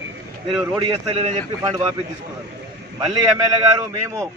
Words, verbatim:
మీరు రోడ్డు చేస్తలేదని చెప్పి ఫండ్ వాపి తీసుకున్నారు. మళ్ళీ ఎమ్మెల్యే గారు మేము